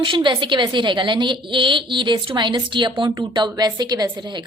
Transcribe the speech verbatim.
Function वैसे के वैसे ही रहेगा, यानी ए e raise to minus T upon two tau वैसे के वैसे रहेगा।